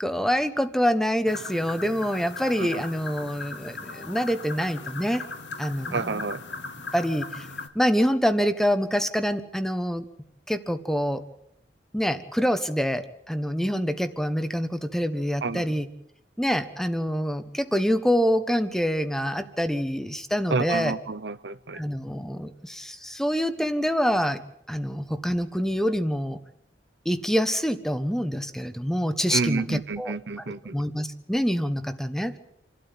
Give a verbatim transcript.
怖いことはないですよ。でもやっぱりあの、慣れてないとね、あはいはいの、はい。ぱり、ま、日本とアメリカは昔からあの、結構こう、ね、クロスであの、日本で結構アメリカのことテレビでやっはい。たり、ね、あの、結構友好関係があったりしたのはいはいはいで、はいはいはいはい。あの、そういう点では、あの、他の国よりも生きやすいとは思うんですけれども、知うん、識もふんふんふんふん結構あるとふんふん。思いますね、日本の方ね。